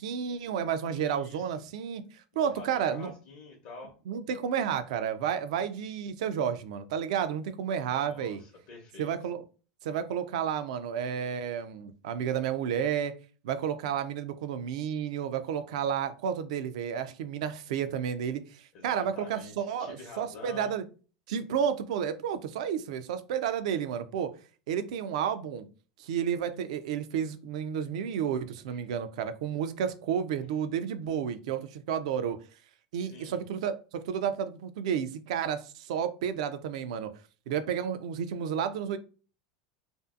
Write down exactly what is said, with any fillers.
churrasquinho, é mais uma geralzona assim. Pronto, Churra- cara, não, Churrasquinho e tal. não tem como errar, cara. Vai, vai de Seu Jorge, mano, tá ligado? Não tem como errar, velho. Nossa, Você vai, perfeito. colo... Você vai colocar lá, mano, é... a amiga da minha mulher, vai colocar lá a mina do meu condomínio, vai colocar lá. Qual é o outro dele, velho? Acho que mina feia também é dele. Cara, vai colocar Exatamente. só, Tive só as razão. pedradas. Tipo, pronto, pô, é pronto, só isso, velho. Só as pedradas dele, mano. Pô, ele tem um álbum que ele vai ter. Ele fez em dois mil e oito, se não me engano, cara, com músicas cover do David Bowie, que é outro artista que eu adoro. E, e só que Sim. tudo, tá- só que tudo adaptado para português. E, cara, só pedrada também, mano. Ele vai pegar um- uns ritmos lá dos